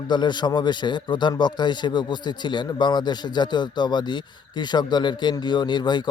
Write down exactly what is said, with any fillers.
দলের সমাবেশে প্রধান বক্তা হিসেবে উপস্থিত ছিলেন বাংলাদেশ জাতীয়তাবাদী কৃষক দলের কেন্দ্রীয় নির্বাহী